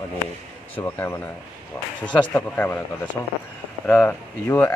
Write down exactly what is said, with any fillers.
अनि शुभकामना सुस्वास्थ्यको कामना गर्दछौँ र यो